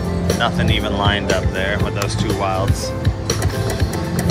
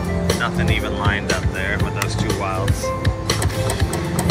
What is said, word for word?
Nothing even lined up there with those two wilds.